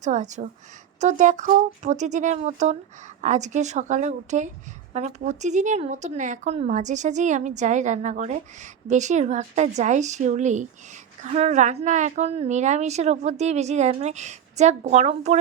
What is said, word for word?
তো আছো তো দেখো প্রতিদিনের মতন আজকে সকালে উঠে মানে প্রতিদিনের মতন না এখন মাঝে সাঝেই আমি যাই রান্নাঘরে, বেশিরভাগটা যাই শিউলি, কারণ রান্না এখন নিরামিষের ওপর দিয়ে বেশি যায়, মানে যা গরম পড়ে